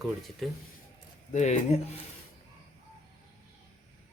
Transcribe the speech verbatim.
പിടിച്ചിട്ട് ഇത് കഴിഞ്ഞ്